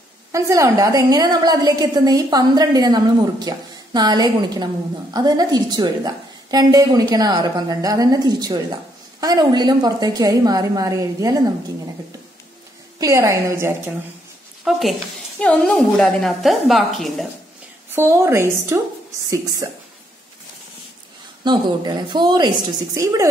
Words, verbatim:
മനസ്സിലാവുണ്ട്? അതെങ്ങനെ നമ്മൾ അതിലേക്ക് എത്തുന്നത്? ഈ പന്ത്രണ്ടിനെ നമ്മൾ മുറിക്കുക. നാല് ഗുണിക്കണം മൂന്ന്, അത് തന്നെ തിരിച്ചു എഴുതാം. രണ്ട് ഗുണിക്കണം ആറ് പന്ത്രണ്ട്, അത് തന്നെ തിരിച്ചു എഴുതാം. അങ്ങനെ ഉള്ളിലും പുറത്തേക്കുമായി മാറി മാറി എഴുതിയാലും നമുക്ക് ഇങ്ങനെ കിട്ടും. ക്ലിയർ ആയി എന്ന് വിചാരിക്കുന്നു. ഓക്കെ, ഇനി ഒന്നും കൂടെ അതിനകത്ത് ബാക്കിയുണ്ട്. Four raise to six. നോക്കൂ കുട്ടികളെ, ഫോർ റേസ് ടു സിക്സ്. ഇവിടെ